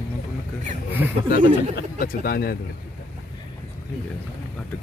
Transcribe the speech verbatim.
Nonton ke? Kita kecil, kejutannya itu. Iya, aduk.